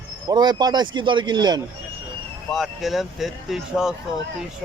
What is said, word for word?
বড় ভাই পাট আইস কি দরে কিনলেন? পাট কিনলাম তেত্রিশশো চৌত্রিশশো